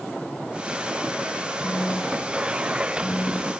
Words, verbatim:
(no speech)